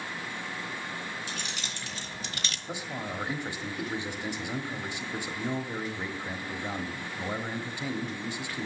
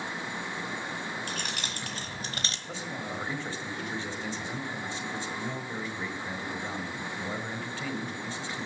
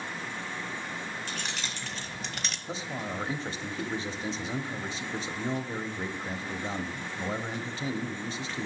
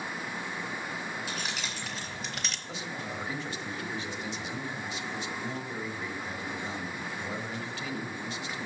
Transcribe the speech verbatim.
Thus far, our interest in heat resistance has uncovered secrets of no very great practical value. However entertaining to pieces two